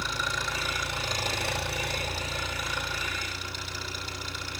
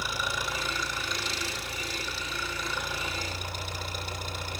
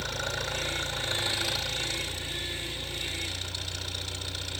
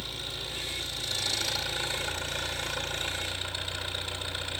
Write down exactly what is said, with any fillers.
(no speech)